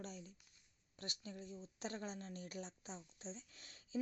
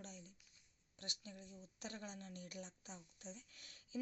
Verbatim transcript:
ಕೂಡ ಇಲ್ಲಿ ಪ್ರಶ್ನೆಗಳಿಗೆ ಉತ್ತರಗಳನ್ನು ನೀಡಲಾಗ್ತಾ ಹೋಗ್ತದೆ.